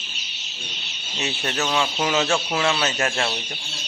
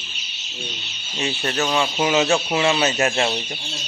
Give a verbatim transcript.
એ છે જો ખૂણો જો ખૂણામાં જાજા હોય છે.